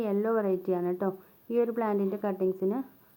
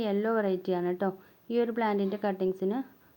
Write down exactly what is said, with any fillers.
Yellow വെറൈറ്റിയാണ് കേട്ടോ. ഈ ഒരു പ്ലാന്റിൻ്റെ കട്ടിങ്സിന്